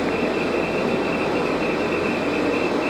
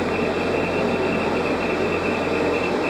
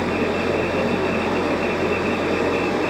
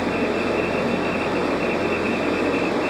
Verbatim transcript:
(no speech)